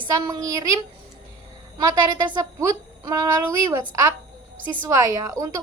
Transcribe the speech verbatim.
bisa mengirim materi tersebut melalui WhatsApp siswa ya untuk